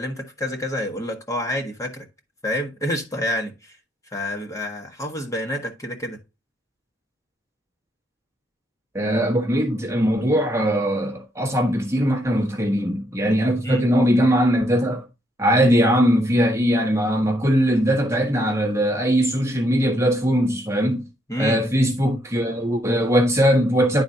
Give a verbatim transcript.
كلمتك في كذا كذا هيقول لك اه عادي فاكرك، فاهم؟ قشطه يعني. فبيبقى حافظ بياناتك كده كده. آه، ابو حميد، الموضوع آه، اصعب بكتير ما احنا متخيلين. يعني انا كنت فاكر ان مم. هو بيجمع عنك داتا عادي. يا عم فيها ايه يعني؟ ما, ما كل الداتا بتاعتنا على ال- اي سوشيال ميديا بلاتفورمز، فاهم؟ آه، مم. فيسبوك، آه، و- آه، واتساب واتساب